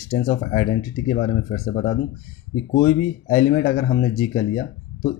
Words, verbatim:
expanse of identity के बारे में फिर से बता दूं कि कोई भी एलिमेंट अगर हमने जी का लिया तो